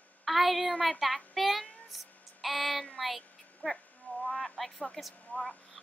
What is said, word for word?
I do my back bends and like grip more, like focus more